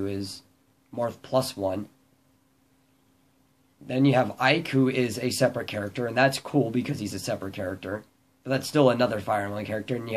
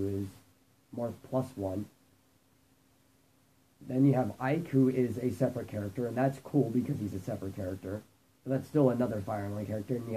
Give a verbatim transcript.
is Marth plus one. Then you have Ike, who is a separate character, and that's cool because he's a separate character. But that's still another Fire Emblem character, and you